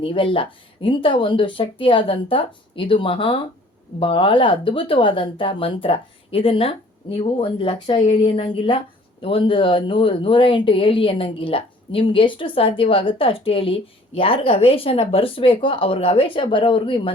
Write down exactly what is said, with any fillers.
ನೀವೆಲ್ಲ ಇಂಥ ಒಂದು ಶಕ್ತಿಯಾದಂಥ ಇದು ಮಹಾ ಬಹಳ ಅದ್ಭುತವಾದಂಥ ಮಂತ್ರ. ಇದನ್ನು ನೀವು ಒಂದು ಲಕ್ಷ ಹೇಳಿ ಅನ್ನಂಗಿಲ್ಲ, ಒಂದು ನೂ ನೂರ ಎಂಟು ಹೇಳಿ ಅನ್ನಂಗಿಲ್ಲ. ನಿಮ್ಗೆ ಎಷ್ಟು ಸಾಧ್ಯವಾಗುತ್ತೋ ಅಷ್ಟು ಹೇಳಿ. ಯಾರಿಗೆ ಅವೇಶನ ಬರೆಸ್ಬೇಕೋ ಅವ್ರಿಗೆ ಅವೇಶ ಬರೋವರೆಗೂ ಈ